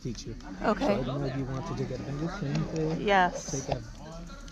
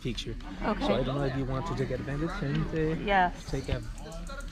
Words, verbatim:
picture. Okay. So I don't know if you want to take advantage. Anything? Yes. Take a